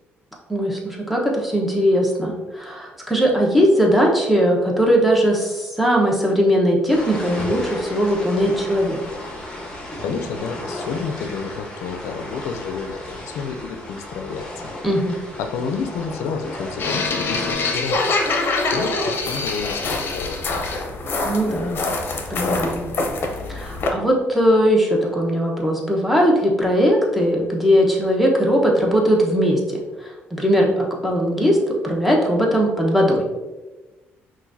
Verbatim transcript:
Ой, слушай, как это все интересно. Скажи, а есть задачи, которые даже с самой современной техникой лучше всего выполняет человек? Конечно, даже с умной техникой работа живет, смотри, будет быстро реакция. Мгм. А помоги с ним сразу концентрацию быстро Ну да, понимаю. А вот еще такой у меня вопрос. Бывают ли проекты, где человек и робот работают вместе? Например, аквалангист управляет роботом под водой.